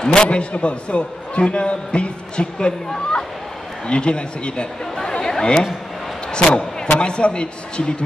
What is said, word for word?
More vegetables. So tuna, beef, chicken. Eugene likes to eat that. Okay. So for myself, it's chili tuna.